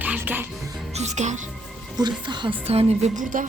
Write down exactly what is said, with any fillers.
Gel gel Rüzgar. Burası hastane ve burada